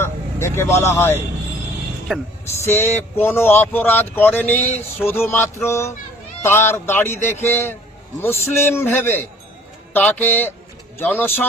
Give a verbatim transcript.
দেখে বলা হয় সে কোনো অপরাধ করেনি, শুধুমাত্র তার দাড়ি দেখে মুসলিম ভেবে তাকে জনসংখ্যা